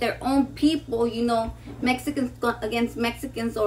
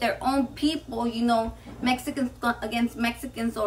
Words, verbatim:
their own people, you know, Mexicans against Mexicans, or